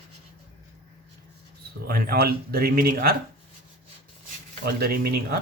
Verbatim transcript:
So and all the remaining are all the remaining are